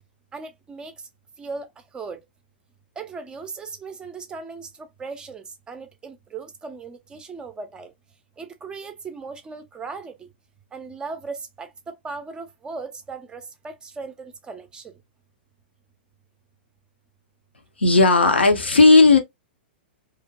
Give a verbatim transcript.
and it makes feel heard. It reduces misunderstandings through patience and it improves communication over time. It creates emotional clarity, and love respects the power of words, then respect strengthens connection. Yeah, I feel